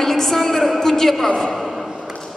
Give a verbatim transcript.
Александр Кудепов.